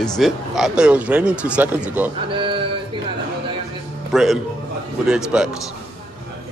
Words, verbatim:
Is it? I thought it was raining two seconds ago. I know, it's been like that all day, hasn't it? Britain, what do you expect?